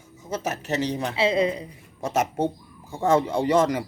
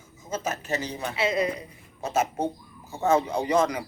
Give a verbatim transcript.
เขาก็ตัดแค่นี้มาเออเออพอตัดปุ๊บเขาก็เอาเอายอดเนี่ย